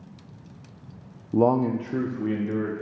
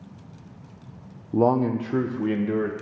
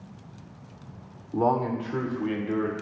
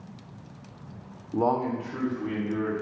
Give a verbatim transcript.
Long in truth we endured.